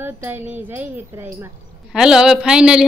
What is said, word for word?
બધાય લઈ જાય હેતરાઈમાં. હાલો હવે ફાઇનલી